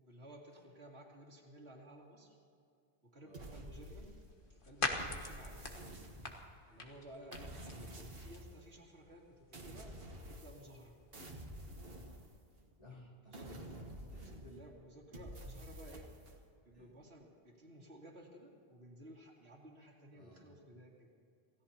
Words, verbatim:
والهوا بتدخل كده معاك لابس فانيلا عليها علم مصر وكريم قلب جبنه قلب اللي هو بقى في واحده في شفره كانت بتتقلب بقى تبدا مظاهره. اقسم بالله مذاكره مظاهره بقى ايه؟ بيبقوا مثلا بيطلعوا من فوق جبل كده وبينزلوا يعدوا الناحيه الثانيه ويدخلوا في ميدان كده